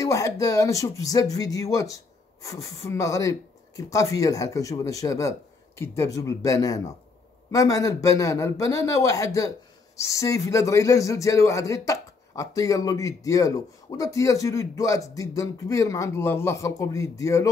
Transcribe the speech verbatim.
واحد انا شفت بزاف فيديوهات في المغرب كيبقى فيا الحال، كنشوف انا شباب كيدابزوا بالبنانه. ما معنى البنانه؟ البنانه واحد السيف الا دري الا نزلتي على واحد غير طق عطير له اليد ديالو، ودا طيرتي له يدو عاد تدي دم كبير من عند الله، الله خلقو باليد ديالو.